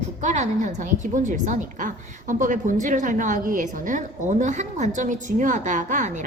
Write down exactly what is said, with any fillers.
국가라는 현상이 기본 질서니까 헌법의 본질을 설명하기 위해서는 어느 한 관점이 중요하다가 아니라